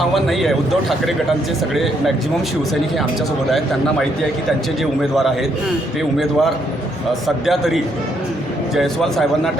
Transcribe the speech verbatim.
आव्हान नाही आहे. उद्धव ठाकरे गटांचे सगळे मॅक्झिमम शिवसैनिक हे आमच्यासोबत आहेत. त्यांना माहिती आहे की त्यांचे जे उमेदवार आहेत ते उमेदवार सध्या तरी जयस्वाल साहेबांना